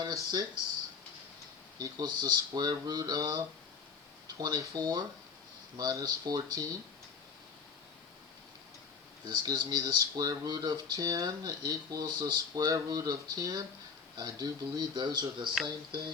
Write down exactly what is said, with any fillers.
minus six equals the square root of twenty-four minus fourteen. This gives me the square root of ten equals the square root of ten. I do believe those are the same thing.